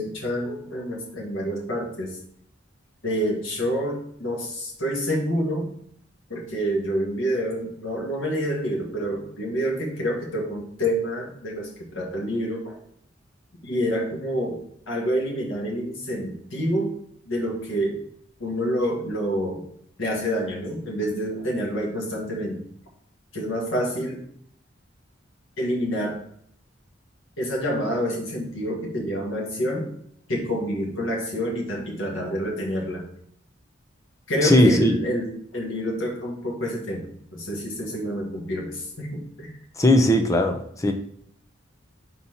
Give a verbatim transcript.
escuchar en, las- en varias partes. De hecho, no estoy seguro, porque yo vi un video, no, no me leí el libro, pero vi un video que creo que tocó un tema de los que trata el libro, y era como algo de eliminar el incentivo de lo que uno lo, lo, le hace daño, ¿no? En vez de tenerlo ahí constantemente. Que es más fácil eliminar esa llamada o ese incentivo que te lleva a una acción que convivir con la acción y, tra- y tratar de retenerla. Creo Sí, que el, sí. el, el libro toca un poco ese tema. No sé si estoy seguro de confirmes. Sí, sí, claro, sí.